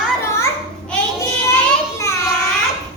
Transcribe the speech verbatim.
are on eighty-eight lakh